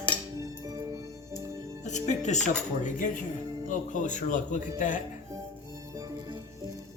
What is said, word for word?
Let's pick this up for you. Get you a little closer look. Look at that.